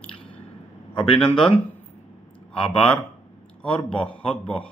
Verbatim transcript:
अभिनंदन, आभार और बहुत बहुत